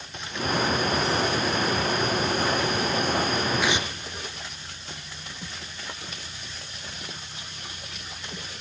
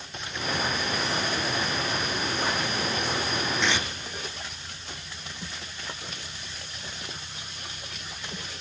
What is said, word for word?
(no speech)